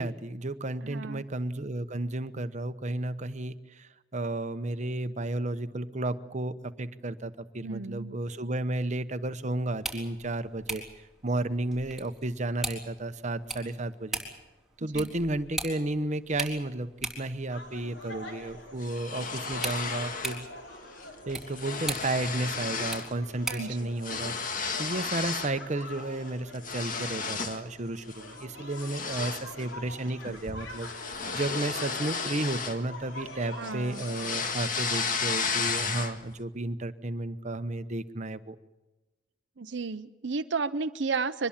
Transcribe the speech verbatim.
आती। जो कंटेंट हाँ, मैं कन्ज़ कंज़्यूम कर रहा हूँ कहीं न कहीं अ, मेरे बायोलॉजिकल क्लॉक को अफ़ेक्ट करता था फिर मतलब हुँ, अ, सुबह मैं लेट अगर सोऊँगा तीन चार बजे, मॉर्निंग में ऑफ़िस जाना रहता था सात साढ़े सात बजे, तो जी। दो तीन घंटे के नींद में क्या ही मतलब कितना ही आप ये करोगे। वो ऑफ़िस में जाऊँगा फिर एक बोलते हैं ना टायर्डनेस आएगा, हाँ कंसंट्रेशन जी। नहीं होगा। तो ये सारा साइकिल जो है मेरे साथ चलते रहता था शुरू-शुरू में। इसीलिए मैंने अ, ऐसा सेपरेशन ही कर दिया मतलब जब मैं सच में फ्री होता हूँ ना तभी टैब पे हाँ, अ, आके देखते हो कि हाँ, जो भी एंटरटेनमेंट का हमें देखना है वो। जी, ये तो आपने किया सच